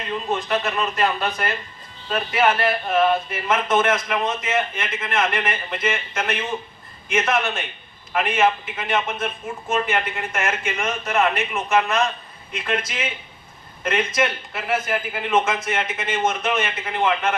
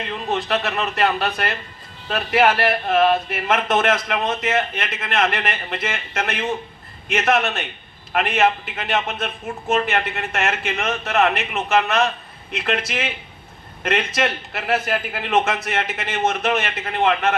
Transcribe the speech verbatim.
येऊन घोषणा करणार होते आमदार साहेब, तर ते आले डेन्मार्क दौरे असल्यामुळे ते या ठिकाणी आले नाही, म्हणजे त्यांना येऊ येता आलं नाही. आणि या ठिकाणी आपण जर फूड कोर्ट या ठिकाणी तयार केलं तर अनेक लोकांना इकडची रेलचेल करण्यास या ठिकाणी लोकांचं या ठिकाणी वर्दळ या ठिकाणी वाढणार.